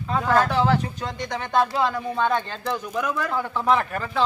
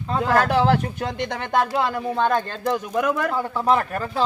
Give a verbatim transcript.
હા તો હવે સુખ શાંતિ તમે તાર જો અને હું મારા ઘેર જાઉં છું બરોબર. તમારા ઘેર જ